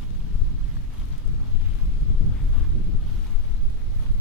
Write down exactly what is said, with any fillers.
(no speech)